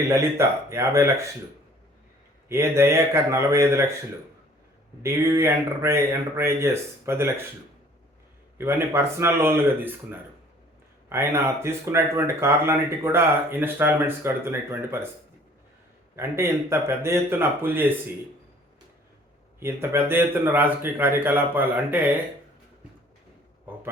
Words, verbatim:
లలిత యాభై లక్షలు, ఏ దయాకర్ నలభై ఐదు లక్షలు, డివివి ఎంటర్ప్రై ఎంటర్ప్రైజెస్ పది లక్షలు. ఇవన్నీ పర్సనల్ లోన్లుగా తీసుకున్నారు. ఆయన తీసుకున్నటువంటి కార్లన్నిటి కూడా ఇన్స్టాల్మెంట్స్ కడుతున్నటువంటి పరిస్థితి. అంటే ఇంత పెద్ద ఎత్తున అప్పులు చేసి ఇంత పెద్ద ఎత్తున రాజకీయ కార్యకలాపాలు అంటే